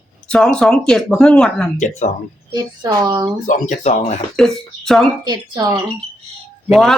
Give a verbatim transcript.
สองสองเจ็ดบ่เพิ่งงวดนั่นเจ็ดสองเจ็ดสองสองเจ็ดสองเลยครับเจ็ดสองเจ็ดสองบ่